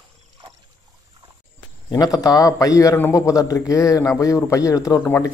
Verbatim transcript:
என்ன தாத்தா பை வேறு ரொம்ப போதாட்டிருக்கு, நான் போய் ஒரு பையை எடுத்துகிட்டு வரட்டு மாட்டேன்.